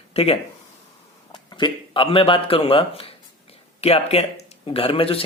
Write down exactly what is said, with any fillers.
ठीक है। फिर अब मैं बात करूंगा कि आपके घर में जो